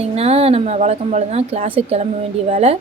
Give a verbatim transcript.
பார்த்தீங்கன்னா நம்ம வழக்கம் போல தான் கிளாஸுக்கு கிளம்ப வேண்டிய வேலை.